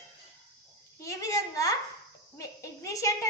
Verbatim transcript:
ఈ విధంగా ఇగ్నిషన్